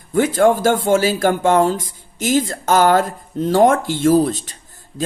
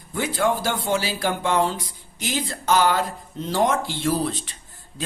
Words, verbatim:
Which of the following compounds is are not used?